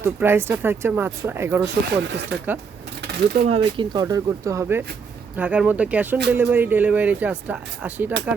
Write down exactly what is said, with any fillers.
তো প্রাইসটা থাকছে মাত্র এগারোশো পঞ্চাশ টাকা। দ্রুতভাবে কিন্তু অর্ডার করতে হবে। ঢাকার মধ্যে ক্যাশ অন ডেলিভারি, ডেলিভারি চার্জটা আশি টাকা,